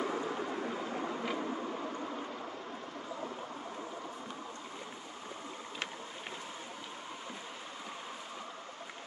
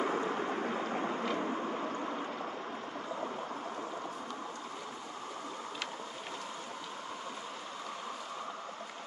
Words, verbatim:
(no speech)